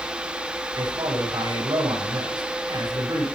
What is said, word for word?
was followed by a blow-on note as the brute